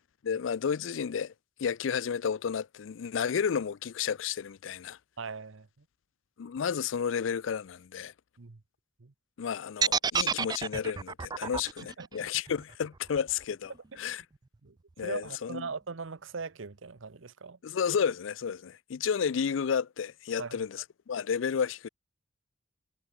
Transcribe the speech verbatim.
で、まあ、ドイツ人で野球始めた大人って投げるのもギクシャクしてるみたいな、はい。まずそのレベルからなんで、うん。まあ、あの、いい気持ちになれるので楽しくね、野球をやってますけど、それはで、大人、そん、大人の草野球みたいな感じですか？そう、そうですね、そうですね。一応ね、リーグがあってやっはい。てるんですけど、まあ、レベルは低い。